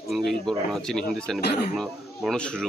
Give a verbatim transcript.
ইংরেজি বর্ণ, চীনি হিন্দুস্তানি বর্ণ বর্ণ সুযোগ